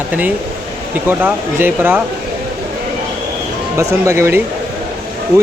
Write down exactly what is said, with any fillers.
Athani, Tikota, Vijayapura, Basavana Bagewadi,